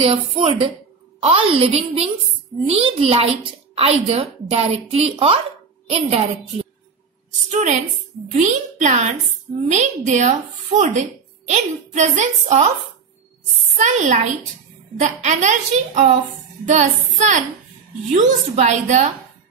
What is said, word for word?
their food, all living beings need light either directly or indirectly. Students, green plants make their food in presence of sunlight. The energy of the sun used by the